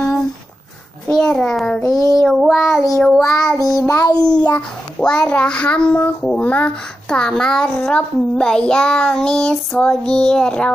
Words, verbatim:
firli wali walidayya warhamhuma kama rabbayani shaghira.